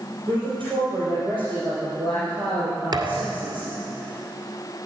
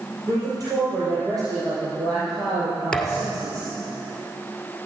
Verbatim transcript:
We look forward diversity like a black cloud across the seas.